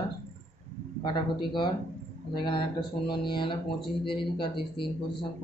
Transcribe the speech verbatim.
কাটাকুটি কর, সেখানে একটা শূন্য নিয়ে এলে পঁচিশ দিয়ে যদি কাটিস তিন পঁচিশ